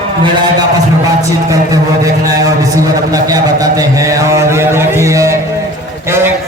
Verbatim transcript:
विनायक आपस में बातचीत करते हुए देखना है और रिसीवर अपना क्या बताते हैं। और ये देखिए एक